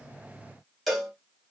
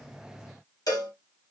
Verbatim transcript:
(no speech)